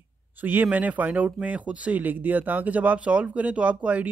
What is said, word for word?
सो ये मैंने find out में ख़ुद से ही लिख दिया, ताकि जब आप सॉल्व करें तो आपको आइडिया